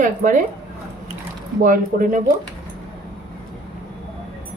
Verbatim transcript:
একবারে বয়েল করে নেব।